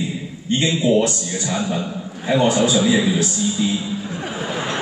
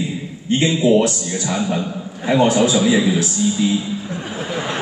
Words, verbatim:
已經過時嘅產品喺我手上，呢嘢叫做 C D。